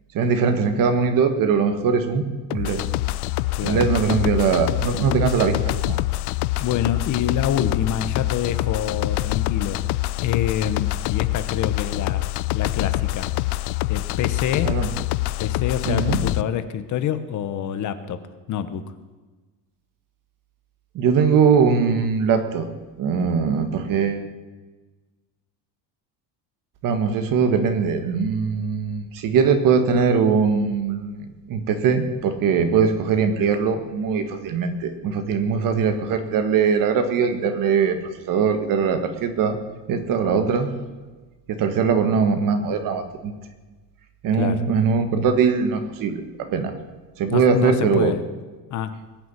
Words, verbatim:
Se ven diferentes en cada monitor, pero lo mejor es un, un L E D. El L E D no te cambia la, no, no te cambia la vista. Bueno, y la última, ya te dejo tranquilo. Eh, y esta creo que es la, la clásica. Eh, P C, ah, no. P C, o sea, computadora de escritorio o laptop, notebook. Yo tengo un laptop, uh, porque, vamos, eso depende. Mm, si quieres puedes tener un, un P C, porque puedes coger y ampliarlo muy fácilmente. Muy fácil, muy fácil escoger, quitarle la gráfica, quitarle el procesador, quitarle la tarjeta, esta o la otra, y actualizarla por una más moderna, más potente. En, claro. un, en un portátil no es posible, apenas. Se puede ah, hacer, no se pero... Puede. Ah.